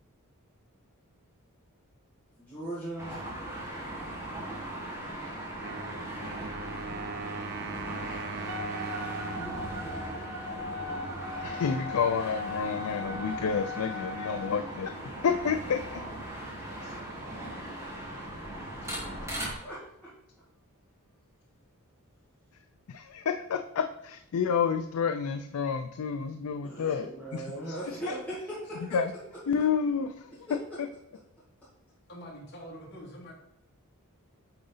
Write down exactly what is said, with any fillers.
Georgia. He be calling that grown man a weak ass nigga. He don't like that. He always threatening strong too. What's good with that? You. Somebody told him. Somebody